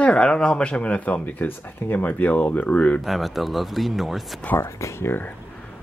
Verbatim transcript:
I don't know how much I'm gonna film because I think it might be a little bit rude. I'm at the lovely North Park here.